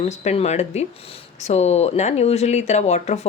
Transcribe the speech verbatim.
Time spend ಮಾಡಿದ್ವಿ. So ನಾನು usually ಈ ಥರ ವಾಟರ್